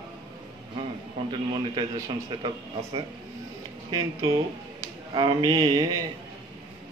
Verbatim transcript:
হ্যাঁ content monetization setup আছে, কিন্তু আমি